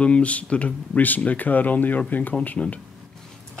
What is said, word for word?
that have recently occurred on the European continent.